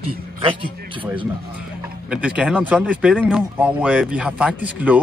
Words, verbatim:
De er rigtig tilfredse med. Men det skal handle om Sunday Betting nu, og øh, vi har faktisk lovet